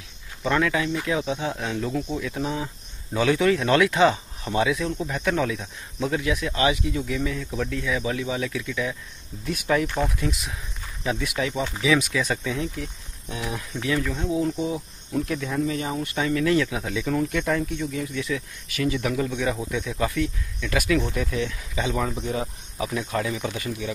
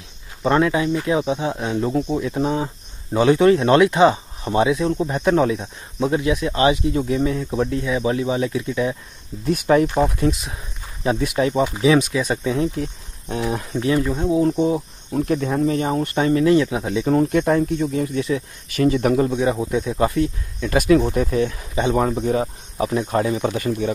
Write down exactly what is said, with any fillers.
पुराने टाइम में क्या होता था, लोगों को इतना नॉलेज तो नहीं था, नॉलेज था हमारे से, उनको बेहतर नॉलेज था, मगर जैसे आज की जो गेमें हैं, कबड्डी है, वॉलीबॉल है, क्रिकेट है, दिस टाइप ऑफ थिंग्स या दिस टाइप ऑफ गेम्स कह सकते हैं कि गेम जो है वो उनको उनके ध्यान में या उस टाइम में नहीं इतना था। लेकिन उनके टाइम की जो गेम्स जैसे छिंज दंगल वगैरह होते थे, काफ़ी इंटरेस्टिंग होते थे, पहलवान वगैरह अपने अखाड़े में प्रदर्शन वगैरह